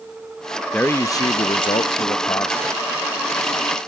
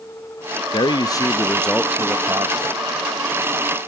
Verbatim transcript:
There you see the result for the capsule.